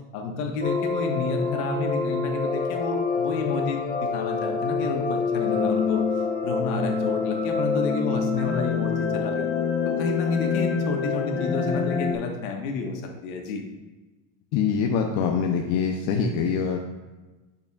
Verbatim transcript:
Uncle की देखिए कोई नियत खराब नहीं थी कहीं न कहीं तो देखिए वो वो इमोजी दिखाना चाह रहे थे ना कि उनको अच्छा नहीं लगा, उनको रोना आ रहा है, चोट लग गया, परंतु देखिए वो हँसने वाला इमोजी चला गया। तो कहीं न कहीं देखिए इन छोटी-छोटी चीज़ों से ना देखिए गलतफ़हमी भी हो सकती है। जी। जी, ये बात तो आपने देखिए सही कही और